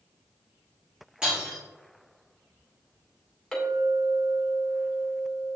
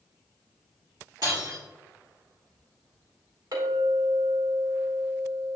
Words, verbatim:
(no speech)